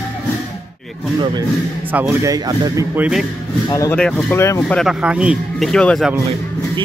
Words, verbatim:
সুন্দৰভাৱে চাবলগীয়া আধ্যাত্মিক পৰিৱেশ আৰু লগতে সকলোৰে মুখত এটা হাঁহি দেখিব পাইছে আপোনালোকে।